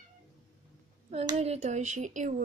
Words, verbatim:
Она летающий, и вот